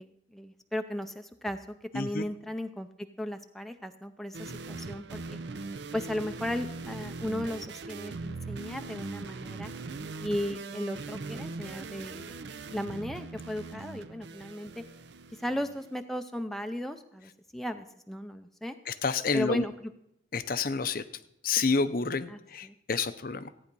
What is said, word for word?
eh, espero que no sea su caso, que también Ujú. entran en conflicto las parejas, ¿no? Por esa situación, porque, pues, a lo mejor al ah, uno de los dos quiere enseñar de una manera y el otro quiere enseñar de la manera en que fue educado y, bueno, finalmente, quizá los dos métodos son válidos, a veces sí, a veces no, no lo sé, Estás en pero lo bueno, creo estás en lo cierto. Sí ocurren Así es. esos problemas.